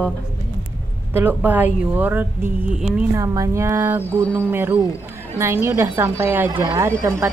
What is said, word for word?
Teluk Bayur di ini namanya Gunung Meru. Nah, ini udah sampai aja di tempat